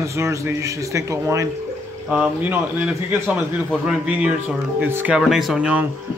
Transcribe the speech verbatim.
connoisseurs, they usually stick to a wine. Um, you know, and then if you get something as beautiful as Rennes Vineyards or it's Cabernet Sauvignon,